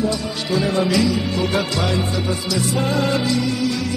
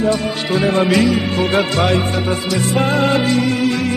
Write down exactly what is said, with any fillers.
Noch schon im Amigo, Gott weiß, dass mir Sari